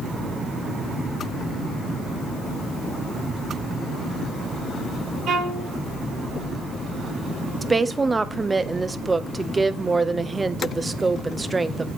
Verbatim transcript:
Space will not permit in this book to give more than a hint of the scope and strength of